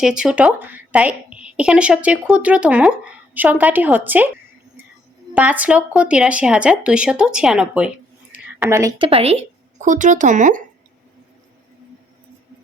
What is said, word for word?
চেয়ে ছোট, তাই এখানে সবচেয়ে ক্ষুদ্রতম সংখ্যাটি হচ্ছে পাঁচ লক্ষ তিরাশি হাজার দুইশত ছিয়ানব্বই। আমরা লিখতে পারি ক্ষুদ্রতম